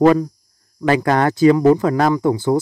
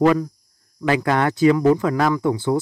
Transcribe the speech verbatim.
quân, đánh cá chiếm bốn phần năm tổng số